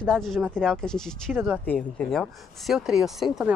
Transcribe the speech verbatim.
quantidade de material que a gente tira do aterro, entendeu? Se eu treino cem toneladas